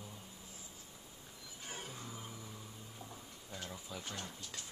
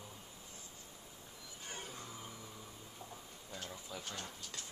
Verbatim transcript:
Battle five hundred beat the